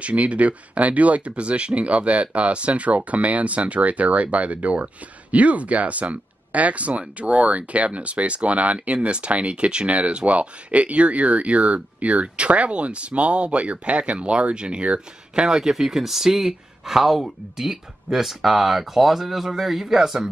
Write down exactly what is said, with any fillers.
you need to do. And I do like the positioning of that uh, central command center right there, right by the door. You've got some excellent drawer and cabinet space going on in this tiny kitchenette as well. It, you're you're you're you're traveling small, but you're packing large in here. Kind of like if you can see how deep this uh, closet is over there, you've got some